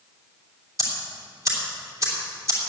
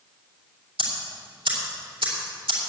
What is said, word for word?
(no speech)